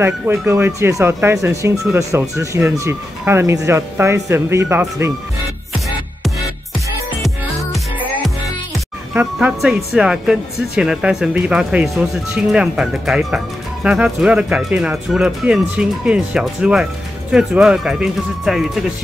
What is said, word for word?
来为各位介绍戴森新出的手持吸尘器，它的名字叫戴森 V 八 Slim。那它这一次啊，跟之前的戴森 V 八可以说是轻量版的改版。那它主要的改变啊，除了变轻变小之外，最主要的改变就是在于这个吸